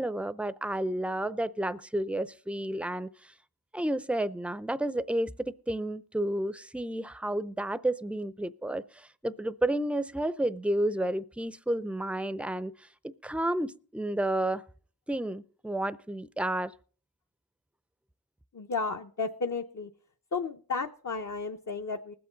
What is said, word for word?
lover, but I love that luxurious feel. And you said, nah, that is a aesthetic thing to see how that is being prepared. The preparing itself, it gives very peaceful mind and it calms the thing what we are. Yeah, definitely. So that's why I am saying that we